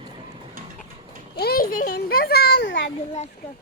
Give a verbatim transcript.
এই যে এন্ড জাল লাগলো আজকে